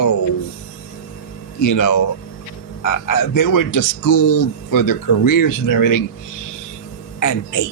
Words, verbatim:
you know, uh, they went to school for their careers and everything, and they